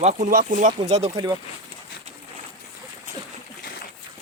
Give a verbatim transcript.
वाकून वाकून वाकून जाधव खाली वाकून